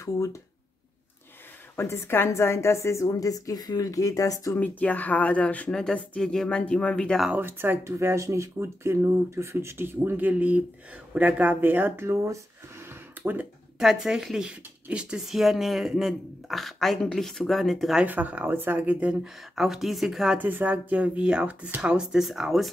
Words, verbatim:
tut. Und es kann sein, dass es um das Gefühl geht, dass du mit dir haderst, ne? Dass dir jemand immer wieder aufzeigt, du wärst nicht gut genug, du fühlst dich ungeliebt oder gar wertlos. Und tatsächlich ist das hier eine, eine ach, eigentlich sogar eine Dreifachaussage, denn auch diese Karte sagt ja, wie auch das Haus des Außen,